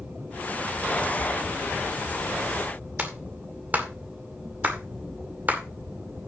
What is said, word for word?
(no speech)